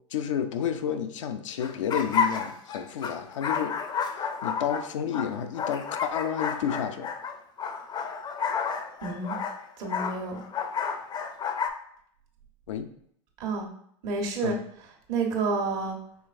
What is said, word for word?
就是不会说你像你切别的鱼一样很复杂，它就是你刀锋利，然后一刀咔啦就下去了。嗯，怎么没有？喂。哦，没事，那个。